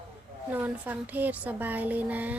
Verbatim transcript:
นอนฟังเทศสบายเลยนะ